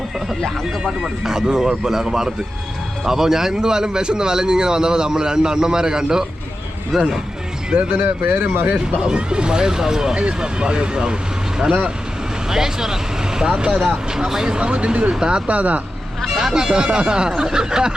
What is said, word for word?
അതൊന്നും കുഴപ്പമില്ല, അങ്ങ് പാടത്ത്. അപ്പോൾ ഞാൻ എന്തുവാലും വിശന്ന് വലഞ്ഞിങ്ങനെ വന്നപ്പോൾ നമ്മൾ രണ്ട് അണ്ണന്മാരെ കണ്ടു. ഇതാണോ ഇദ്ദേഹത്തിന്റെ പേര്? മഹേഷ് ബാബു. മഹേഷ് ബാബു മഹേഷ് ബാബു കാരണം താത്താതാ താത്താതാ